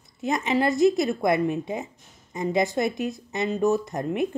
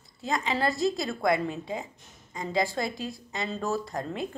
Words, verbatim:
तो यहाँ एनर्जी की रिक्वायरमेंट है and that's why it is endothermic